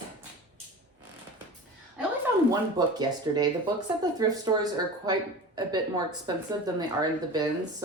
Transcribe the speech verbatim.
I only found one book yesterday. The books at the thrift stores are quite a bit more expensive than they are in the bins.